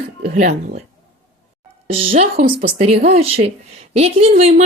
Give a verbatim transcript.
глянули, з жахом спостерігаючи, як він виймає